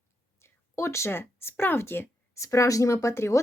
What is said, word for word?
Отже, справді, справжніми патріотами